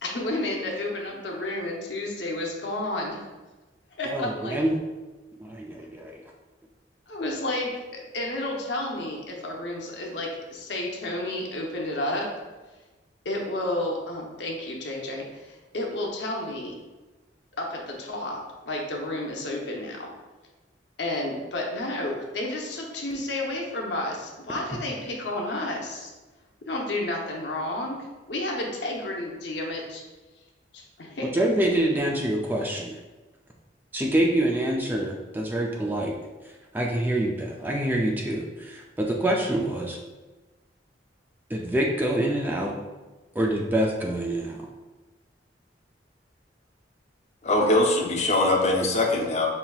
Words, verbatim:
I went in to open up the room and Tuesday was gone. And I'm like, I was like, and it'll tell me if our room's, like, say Tony opened it up, it will, um, thank you, J J, it will tell me up at the top, like the room is open now. And, but no, they just took Tuesday away from us. Why do they pick on us? We don't do nothing wrong. We have integrity, damn it. Well, Joe didn't answer your question. She gave you an answer that's very polite. I can hear you, Beth. I can hear you too. But the question was, did Vic go in and out, or did Beth go in and out? Oh, Hill should be showing up any second now.